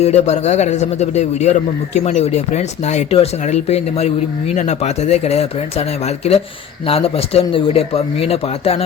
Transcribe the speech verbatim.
Video பாருங்கள். கடல் சம்மந்தப்பட்ட வீடியோ ரொம்ப முக்கியமான வீடியோ ஃப்ரெண்ட்ஸ். நான் எட்டு வருஷம் கடல் போய் இந்த மாதிரி மீனை நான் பார்த்ததே கிடையாது ஃப்ரெண்ட்ஸ். ஆனால் என் வாழ்க்கையில் நான் தான் ஃபஸ்ட் டைம் இந்த வீடியோ மீனை பார்த்தேன். ஆனால்